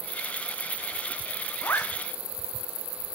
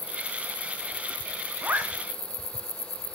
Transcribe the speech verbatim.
(no speech)